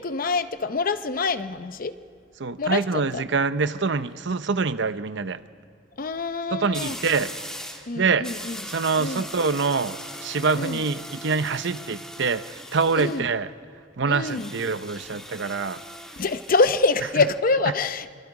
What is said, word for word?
行く前っていうか漏らす前の話。そう体育の時間で外に外にいたわけみんなで。外に行ってでその外の芝生にいきなり走っていって倒れて漏らすっていうようなことをしちゃったから。とにかくこれは